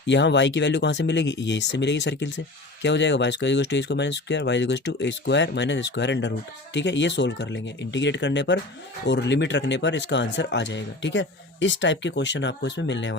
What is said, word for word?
यहाँ वाई की वैल्यू कहाँ से मिलेगी, ये इससे मिलेगी सर्किल से। क्या हो जाएगा, Y square equals to A square minus square, Y equals to A square minus square under root. ठीक है, ये सोल्व कर लेंगे इंटीग्रेट करने पर और लिमिट रखने पर इसका आंसर आ जाएगा। ठीक है, इस टाइप के क्वेश्चन आपको इसमें मिलने वाले